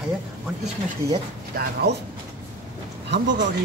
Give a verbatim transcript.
Und ich möchte jetzt darauf Hamburger oder